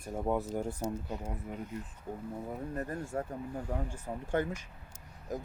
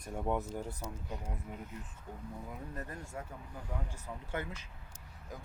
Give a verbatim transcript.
Mesela bazıları sanduka, bazıları düz olmaların nedeni zaten bunlar daha önce sandukaymış.